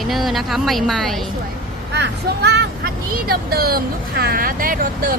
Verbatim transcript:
เนอร์นะคะใหม่ๆสวยๆอ่ะช่วงล่างคันนี้เดิมๆลูกค้าได้รถเดิม